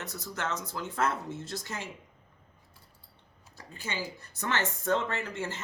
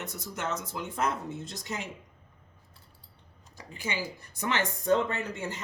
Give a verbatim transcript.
into two thousand twenty-five with me. You just can't. You can't. Somebody's celebrating being happy.